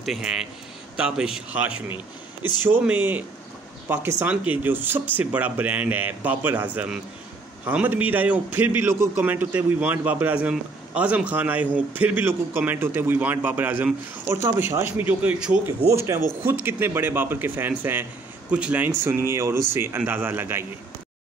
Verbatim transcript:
हैं ताबिश हाशमी। इस शो में पाकिस्तान के जो सबसे बड़ा ब्रांड है बाबर आजम, हामिद मीर आए हों फिर भी लोगों को कमेंट होते हैं वी वांट बाबर आजम, आज़म खान आए हों फिर भी लोगों को कमेंट होते हैं वी वांट बाबर आजम, और ताबिश हाशमी जो कि शो के होस्ट हैं वो खुद कितने बड़े बाबर के फैंस हैं। कुछ लाइन्स सुनिए और उससे अंदाज़ा लगाइए।